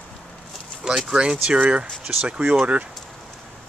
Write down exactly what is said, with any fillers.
light gray interior, just like we ordered.